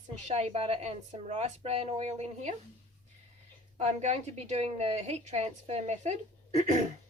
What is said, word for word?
Some shea butter and some rice bran oil in here. I'm going to be doing the heat transfer method